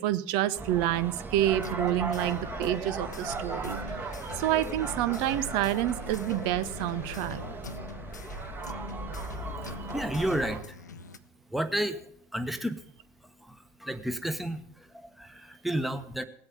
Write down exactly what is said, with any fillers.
was just landscape rolling like the pages of the story. So I think sometimes silence is the best soundtrack. Yeah, you're right. What I understood, like discussing till now, that